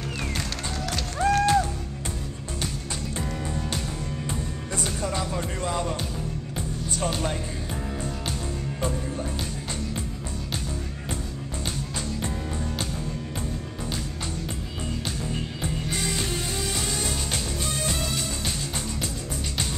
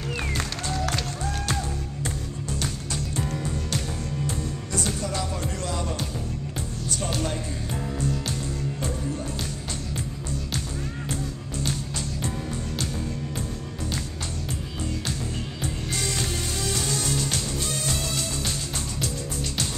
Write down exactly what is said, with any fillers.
This is cut off our new album. It's called Like You. Hope you like it.